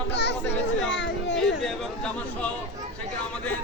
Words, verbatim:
এবং জামা সহ সেখানে আমাদের